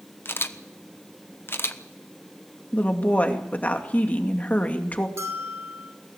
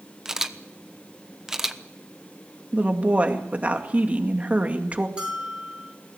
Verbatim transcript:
Little boy without heeding and hurrying toward